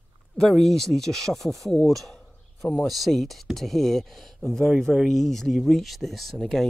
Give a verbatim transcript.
very easily just shuffle forward from my seat to here and very, very easily reach this. And again,